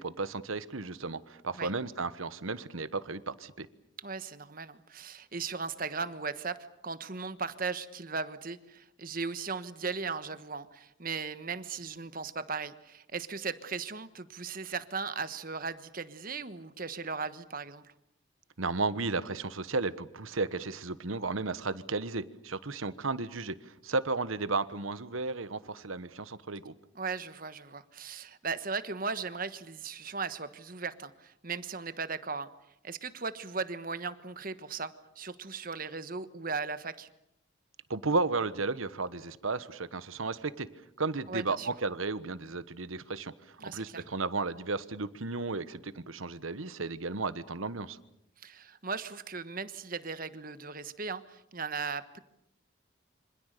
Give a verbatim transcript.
pour ne pas se sentir exclu justement. Parfois Oui. même, ça influence même ceux qui n'avaient pas prévu de participer. Ouais, c'est normal, hein. Et sur Instagram ou WhatsApp, quand tout le monde partage qu'il va voter, j'ai aussi envie d'y aller, hein, j'avoue, hein, mais même si je ne pense pas pareil. Est-ce que cette pression peut pousser certains à se radicaliser ou cacher leur avis, par exemple? Néanmoins, oui, la pression sociale, elle peut pousser à cacher ses opinions, voire même à se radicaliser, surtout si on craint d'être jugé. Ça peut rendre les débats un peu moins ouverts et renforcer la méfiance entre les groupes. Ouais, je vois, je vois. Bah, c'est vrai que moi, j'aimerais que les discussions elles soient plus ouvertes, hein, même si on n'est pas d'accord, hein. Est-ce que toi, tu vois des moyens concrets pour ça, surtout sur les réseaux ou à la fac? Pour pouvoir ouvrir le dialogue, il va falloir des espaces où chacun se sent respecté, comme des Ouais, bien débats sûr. encadrés ou bien des ateliers d'expression. En Ah, c'est plus, clair. mettre en avant la diversité d'opinions et accepter qu'on peut changer d'avis, ça aide également à détendre l'ambiance. Moi, je trouve que même s'il y a des règles de respect, hein, il y en a